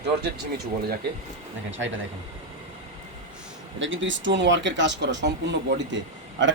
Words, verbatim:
Georgette ঝিমিচু বলে যাকে। দেখেন শাড়িটা দেখেন, এটা কিন্তু স্টোন ওয়ার্কের কাজ করা সম্পূর্ণ বডিতে। আর